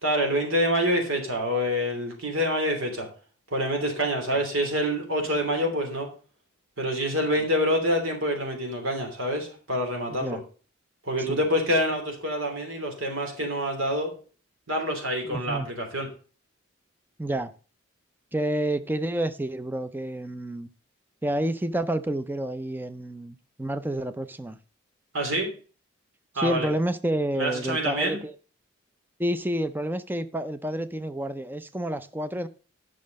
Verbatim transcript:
tal, el veinte de mayo hay fecha, o el quince de mayo hay fecha, pues le metes caña, ¿sabes? Si es el ocho de mayo, pues no. Pero si es el veinte, bro, te da tiempo de irle metiendo caña, ¿sabes? Para Ya, rematarlo. Porque tú te sí. puedes quedar en la autoescuela también y los temas que no has dado, darlos ahí con la Ujú. aplicación. Ya. ¿Qué, qué te iba a decir, bro? Que, mm, que hay cita para el peluquero ahí en el martes de la próxima. ¿Ah, sí? Sí, Ah, el vale. problema es ¿Me lo has que hecho a el mí padre... también? ti- Sí, sí, el problema es que el pa- el padre tiene guardia. Es como las cuatro